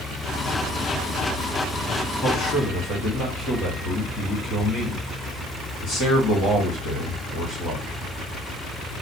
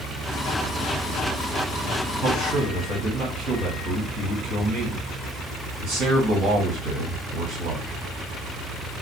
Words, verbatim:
Oh, sure, if they did not kill that brute, he would kill me. The sayer of the law was dead, worse luck.